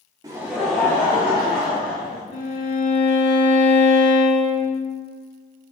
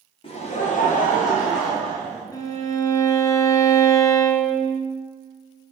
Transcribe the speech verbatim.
(no speech)